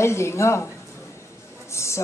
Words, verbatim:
længere. Så